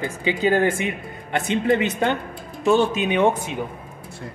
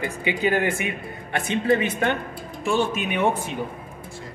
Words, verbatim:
¿Qué quiere decir? A simple vista, todo tiene óxido. Sí.